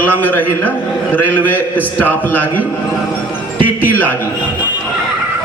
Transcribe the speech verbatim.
में रही railway staff लागी टीटी लागी